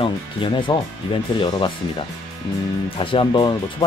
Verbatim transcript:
기념해서 이벤트를 열어봤습니다. 음, 다시 한번 뭐 초반